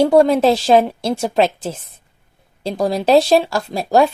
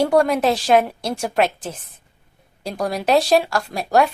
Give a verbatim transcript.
Implementation into practice. Implementation of Midwifery